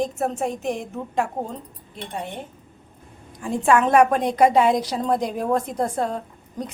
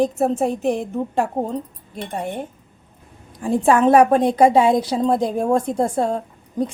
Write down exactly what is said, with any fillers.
एक चमचा इथे दूध टाकून घेत आहे आणि चांगलं आपण एकाच डायरेक्शनमध्ये व्यवस्थित असं